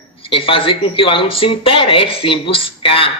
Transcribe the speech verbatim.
é fazer com que o aluno se interesse em buscar